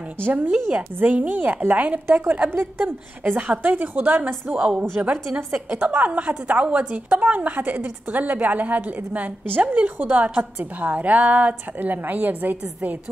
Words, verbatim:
جملية زينية، العين بتاكل قبل التم. إذا حطيتي خضار مسلوقة وجبرتي نفسك طبعا ما حتتعودي، طبعا ما حتقدري تتغلبي على هذا الإدمان. جملي الخضار، حطي بهارات لمعية بزيت الزيتون.